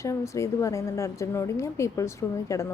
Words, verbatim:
ശ്രീധു പറയുന്നുണ്ട് അർജുനോട്, ഞാൻ പീപ്പിൾസ് റൂമിൽ കിടന്നു